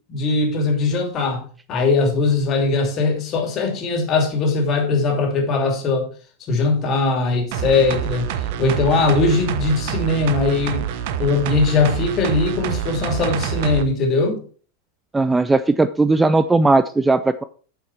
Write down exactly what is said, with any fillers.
de, por exemplo, de jantar. Aí as luzes vai ligar cer- só certinhas as que você vai precisar para preparar seu, seu jantar, etcétera. Ou então a luz de, de cinema, aí o ambiente já fica ali como se fosse uma sala de cinema, entendeu? Aham, já fica tudo já no automático, já para